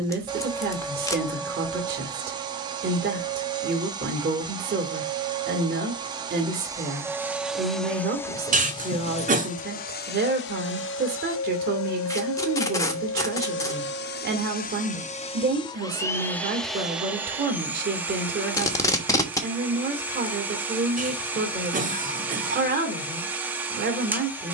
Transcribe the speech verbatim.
In this little cavern stands a copper chest. In that you will find gold and silver, and enough and to spare. You may help yourself to your heart's content. Thereupon, the spectre told me exactly where the treasure lay, and how to find it. Dame Ilse knew right well what a torment she had been to her husband, and remorse caught her the three years forbidden, or out of it, wherever might be.